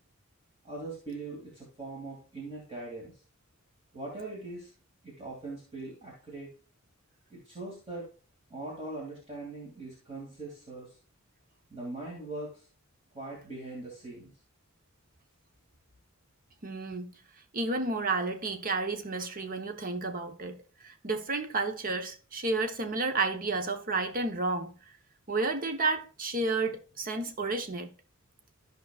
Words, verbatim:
Others believe it's a form of inner guidance. Whatever it is, it often feels accurate. It shows that not all understanding is consensus. The mind works quite behind the scenes. Hmm. Even morality carries mystery when you think about it. Different cultures share similar ideas of right and wrong. Where did that shared sense originate?